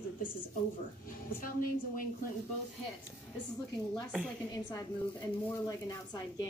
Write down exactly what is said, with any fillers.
that this is over. With Fountain Ames and Wayne Clinton both hit, this is looking less like an inside move and more like an outside game.